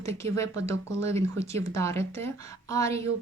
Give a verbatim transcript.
такий випадок, коли він хотів вдарити Арію,